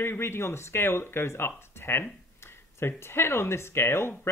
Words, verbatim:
reading on the scale that goes up to ten. So ten on this scale